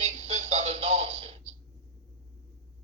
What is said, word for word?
makes sense out of nonsense.